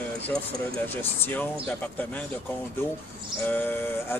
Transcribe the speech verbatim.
Euh, J'offre la gestion d'appartements, de condos euh, à